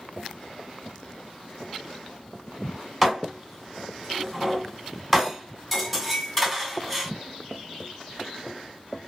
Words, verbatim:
(no speech)